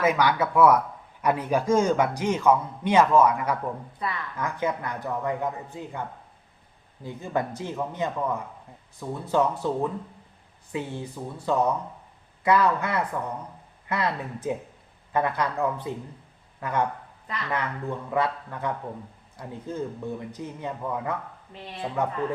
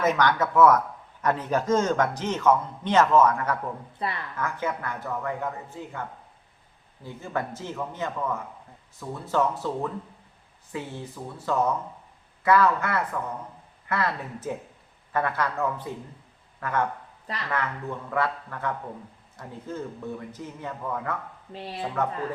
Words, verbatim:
ได้หมานกับพ่ออันนี้ก็คือบัญชีของเมียพ่อนะครับผมจ้าอ่ะแคปหน้าจอไว้ครับ เอฟ ซี ครับนี่คือบัญชีของเมียพ่อศูนย์ สอง ศูนย์ สี่ ศูนย์ สอง เก้า ห้า สอง ห้า หนึ่ง เจ็ดธนาคารออมสินนะครับนางดวงรัตน์นะครับผมอันนี้คือเบอร์บัญชีเมียพ่อเนาะสำหรับผู้